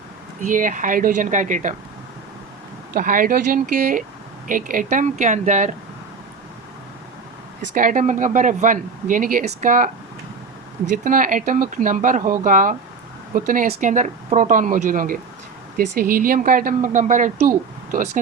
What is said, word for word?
ये हाइड्रोजन का एक एटम। तो हाइड्रोजन के एक एटम के अंदर इसका एटम नंबर है वन, यानी कि इसका जितना एटमिक नंबर होगा उतने इसके अंदर प्रोटॉन मौजूद होंगे। जैसे हीलियम का एटमिक नंबर है टू, तो इसके